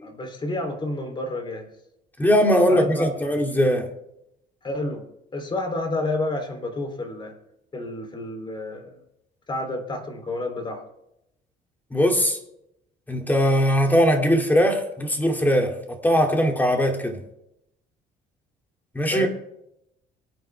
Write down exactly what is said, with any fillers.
بشتريه على طول من بره جاهز. ليه يا عم؟ انا اقول لك ساعات مثلا بقى. بتعمله ازاي. حلو. بس واحدة واحدة عليا بقى عشان بتوه في ال في ال في ال بتاع ده بتاعت المكونات بتاعته. بص، انت طبعا هتجيب الفراخ، تجيب صدور فراخ تقطعها كده مكعبات كده. ماشي. حلو.